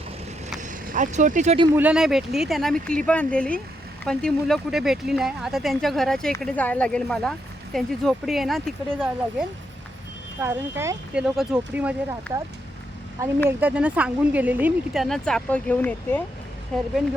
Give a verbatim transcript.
आज छोटी छोटी मुलं नाही भेटली, त्यांना मी क्लिप आणलेली पण ती मुलं कुठे भेटली नाही. आता त्यांच्या घराच्या इकडे जायला लागेल मला. त्यांची झोपडी आहे ना तिकडे जायला लागेल, कारण काय ते लोक झोपडीमध्ये राहतात. आणि मी एकदा त्यांना सांगून गेलेली मी की त्यांना चापं घेऊन येते, हेअरबँड